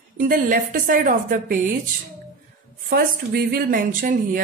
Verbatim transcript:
In the left side of the page, first we will mention here